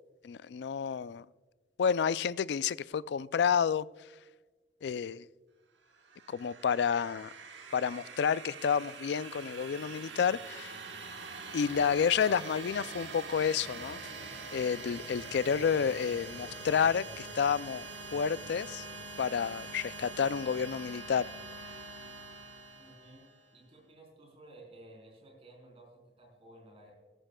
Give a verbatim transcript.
No, bueno, hay gente que dice que fue comprado eh, como para, para mostrar que estábamos bien con el gobierno militar, y la guerra de las Malvinas fue un poco eso, ¿no? El, el querer eh, mostrar que estábamos fuertes para rescatar un gobierno militar. Ujú. ¿Y qué opinas tú sobre eh, el hecho de que hayan mandado gente tan joven a la guerra?